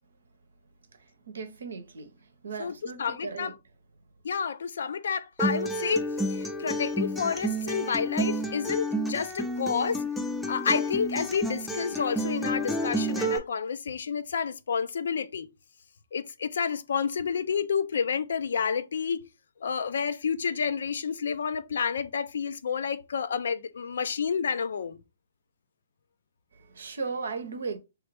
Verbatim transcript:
Definitely. You are So to sum absolutely it up, correct. yeah, to sum it up, I would say protecting forests and wildlife isn't just a cause. Uh, I think, as we discussed also in our discussion and our conversation, it's our responsibility. It's it's our responsibility to prevent a reality uh, where future generations live on a planet that feels more like a, a med- machine than a home. Sure, I do